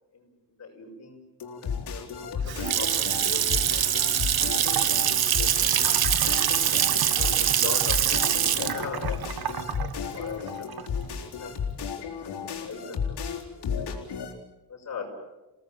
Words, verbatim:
in the evening and uh, most of the problems there will be there will be lot of water that is required in the in the bazaar.